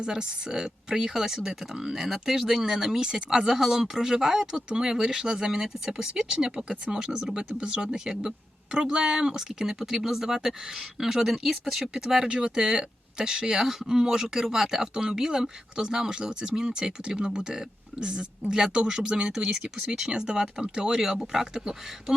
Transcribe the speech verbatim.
Зараз приїхала сюди там не на тиждень, не на місяць, а загалом проживаю тут, тому я вирішила замінити це посвідчення, поки це можна зробити без жодних якби проблем, оскільки не потрібно здавати жоден іспит, щоб підтверджувати те, що я можу керувати автомобілем. Хто знає, можливо, це зміниться і потрібно буде для того, щоб замінити водійське посвідчення, здавати там теорію або практику. Тому